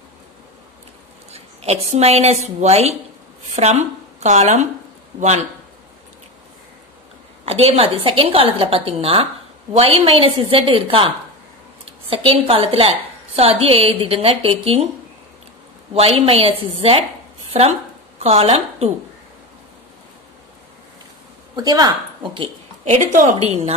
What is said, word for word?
x minus y from column one. அதே மாதிரி second காலத்துல பாத்தீங்கன்னா y minus z இருக்கா செகண்ட் காலத்துல சோ அது எழுதிடுங்க taking y minus z from column two. ஓகேவா? ஓகே எடுத்தோம் அப்படின்னா